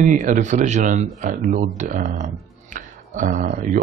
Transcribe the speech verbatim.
refrigerant load uh, uh, you